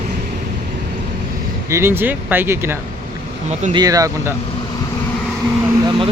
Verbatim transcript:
ఈ నుంచి పైకి ఎక్కిన మొత్తం దిగి రాకుండా మొత్తం